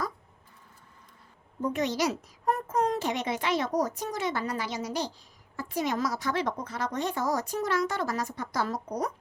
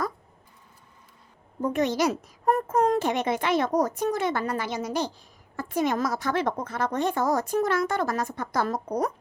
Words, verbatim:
목요일은 홍콩 계획을 짜려고 친구를 만난 날이었는데 아침에 엄마가 밥을 먹고 가라고 해서 친구랑 따로 만나서 밥도 안 먹고